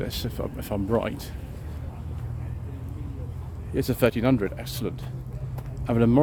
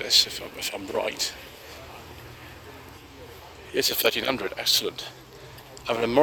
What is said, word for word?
If I'm, if I'm right. It's a thirteen hundred, excellent. I mean,